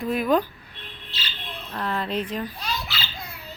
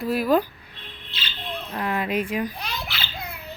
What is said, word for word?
ধুইব। আর এই যে